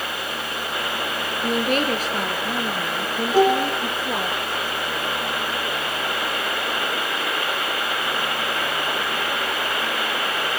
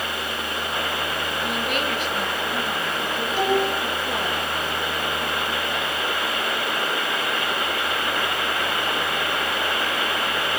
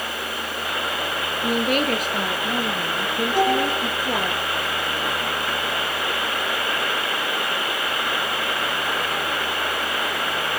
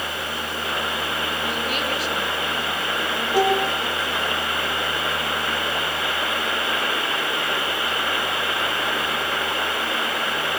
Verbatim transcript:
The invaders have allied with internal control.